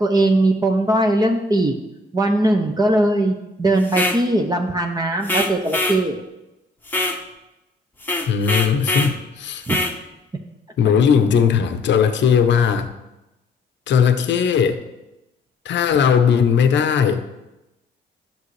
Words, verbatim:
ตัวเองมีปมด้อยเรื่องปีกวันหนึ่งก็เลยเดินไปที่ลำธารน้ำแล้วเจอจระเข้หนูหลิงจึงถามจระเข้ว่าจระเข้ถ้าเราบินไม่ได้